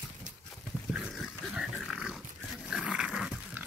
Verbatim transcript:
(no speech)